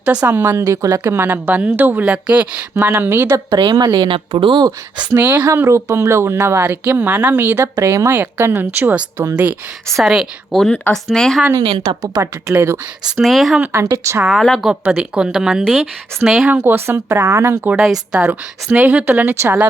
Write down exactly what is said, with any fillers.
రక్త సంబంధికులకి, మన బంధువులకే మన మీద ప్రేమ లేనప్పుడు స్నేహం రూపంలో ఉన్నవారికి మన మీద ప్రేమ ఎక్కడి నుంచి వస్తుంది? సరే, స్నేహాన్ని నేను తప్పు పట్టట్లేదు. స్నేహం అంటే చాలా గొప్పది. కొంతమంది స్నేహం కోసం ప్రాణం కూడా ఇస్తారు. స్నేహితులని చాలా